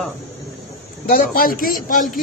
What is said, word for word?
दादा पालखी पालखी